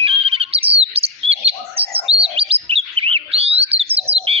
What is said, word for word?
(no speech)